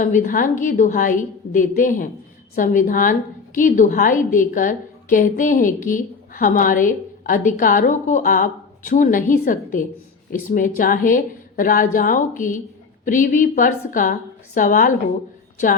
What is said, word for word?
संविधान की दुहाई देते हैं। संविधान की दुहाई देकर कहते हैं कि हमारे अधिकारों को आप छू नहीं सकते। इसमें चाहे राजाओं की प्रीवी पर्स का सवाल हो,